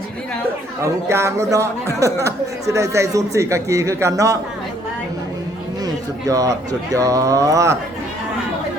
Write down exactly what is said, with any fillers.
เอาทุกอย่างแล้วเนาะจะได้ใจสุดสีกะกีคือกันเนาะสุดยอดสุดยอด